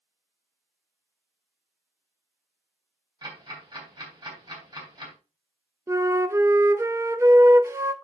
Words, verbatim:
(no speech)